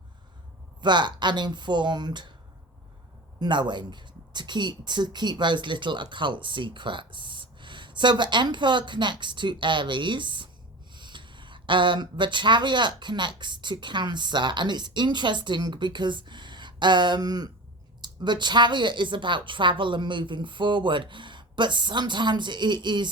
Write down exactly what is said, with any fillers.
that uninformed knowing, to keep to keep those little occult secrets. So the Emperor connects to Aries. Um, the Chariot connects to Cancer. And it's interesting because um, the Chariot is about travel and moving forward. But sometimes it is